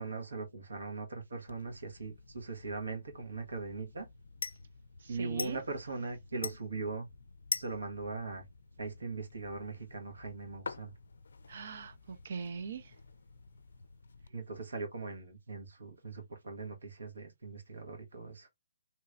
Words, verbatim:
se lo cruzaron otras personas y así sucesivamente, como una cadenita. Y hubo una Sí. persona que lo subió, se lo mandó a, a este investigador mexicano Jaime Maussan. Ok. Y entonces salió como en, en su, en su portal de noticias de este investigador y todo eso.